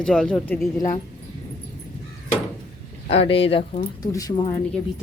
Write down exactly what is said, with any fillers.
জল ঝরতে দিয়ে দিলাম। আর এই দেখো তুলসী মহারানীকে ভিতরে